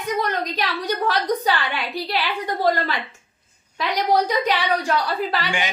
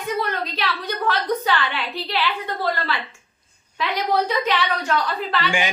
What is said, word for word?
ऐसे बोलोगे क्या? मुझे बहुत गुस्सा आ रहा है, ठीक है? ऐसे तो बोलो मत, पहले बोलते हो तैयार हो जाओ और फिर बाद में